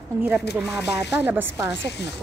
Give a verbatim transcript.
Ang hirap nito mga bata, labas-pasok. Naku.